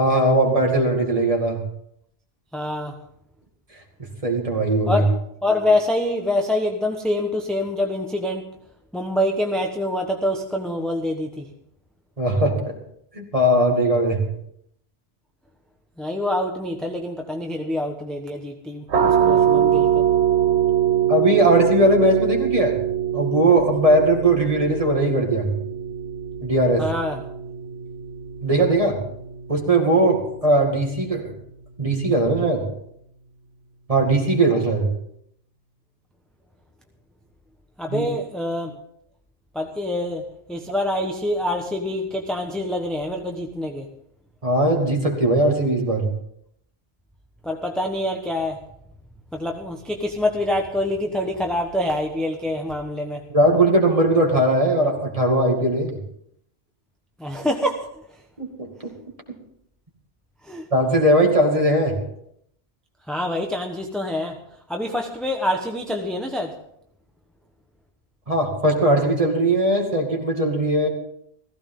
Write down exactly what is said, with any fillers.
हाँ हाँ, वो पैर से लड़ने चले गया था। हाँ। सही था भाई वो और भी। और वैसा ही वैसा ही एकदम सेम टू सेम जब इंसिडेंट मुंबई के मैच में हुआ था तो उसको नो बॉल दे दी थी। हाँ देखा मैंने। नहीं वो आउट नहीं था, लेकिन पता नहीं फिर भी आउट दे दिया जीटी उसको, शुभम गिल को। अभी आरसीबी वाले मैच में देखा क्या है? अब वो अंपायर ने उनको रिव्यू लेने से मना ही कर दिया, डीआरएस। हाँ। देखा देखा। उसमें वो डीसी का, डीसी का था ना शायद। हाँ डीसी के था शायद। अबे हम्म। अ, पत, अ, इस बार आईसी आरसीबी के चांसेस लग रहे हैं मेरे को जीतने के। हाँ जीत सकती है भाई आरसीबी इस बार। पर पता नहीं यार क्या है, मतलब उसकी किस्मत विराट कोहली की थोड़ी खराब तो है आईपीएल के मामले में। विराट कोहली का नंबर भी तो अठारह है, और अठारह आईपीएल है। चांसेस है भाई, चांसेस है। हाँ भाई चांसेस तो हैं। अभी फर्स्ट पे आरसीबी चल रही है ना शायद। हाँ फर्स्ट में आरसीबी चल रही है, सेकंड में चल रही है